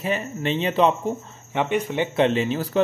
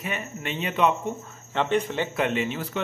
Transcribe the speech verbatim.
है नहीं है तो आपको यहाँ पे सिलेक्ट कर लेनी है। उसके